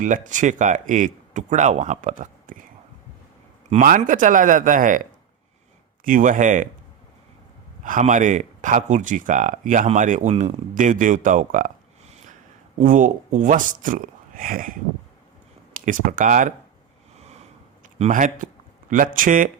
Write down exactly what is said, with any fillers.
लच्छे का एक टुकड़ा वहां पर रखती है। मान कर चला जाता है कि वह हमारे ठाकुर जी का या हमारे उन देव देवताओं का वो वस्त्र है। इस प्रकार महत्व लच्छे